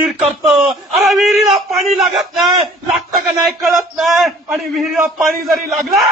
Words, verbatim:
करतो. अरे विहिरीला पाणी लागत नाही, लागतं का नाही कळत नाही, आणि विहिरीला पाणी जरी लागलं